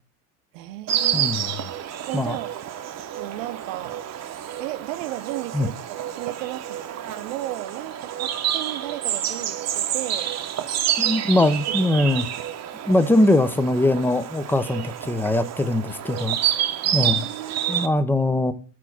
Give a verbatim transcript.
ねえ。うん。まあ。じゃあ、もうなんか、え、誰が準備するとうん。か決めてなくっても、なんか勝手に誰かが準備してて、まあ、うで、ん、まあ、準備はその家のお母さんたちがやってるんですけど、ね、ああの、